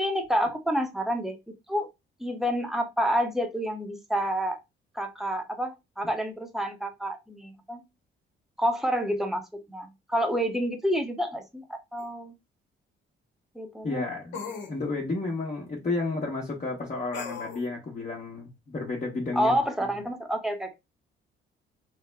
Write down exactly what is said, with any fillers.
ini Kak, aku penasaran deh, itu event apa aja tuh yang bisa Kakak apa Kakak dan perusahaan Kakak ini apa cover gitu maksudnya? Kalau wedding gitu ya juga nggak sih atau gitu? Ya, untuk wedding memang itu yang termasuk ke perseorangan tadi yang aku bilang berbeda bidangnya. Oh, perseorangan itu masuk. Oke, oke.